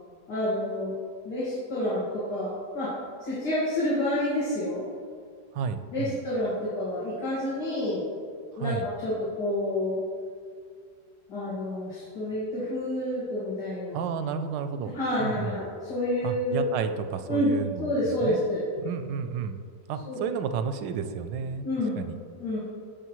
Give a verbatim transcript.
あの、レストランとか、ま、節約する場合ですよ。レはい。ストランとかは行かずに、なんかはい。ちょっとこう、あの、ストリートフードみたいなああ、なるほどなるほど。はいはいはい。うんうん。そうあ、屋いう台とかそうん、ういうのそうですですね。そうです。うんうんうん。あ、そういうのも楽しいですよね、うん、確かに。うん。